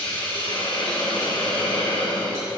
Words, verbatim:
(no speech)